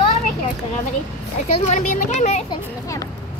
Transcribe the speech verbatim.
Over here, so nobody that doesn't want to be in the camera is in the camera.